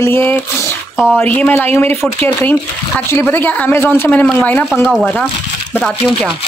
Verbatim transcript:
लिए। और ये मैं लाई हूँ मेरी फुट केयर क्रीम। एक्चुअली पता है क्या, अमेज़ॉन से मैंने मंगवाई ना, पंगा हुआ था, बताती हूँ क्या।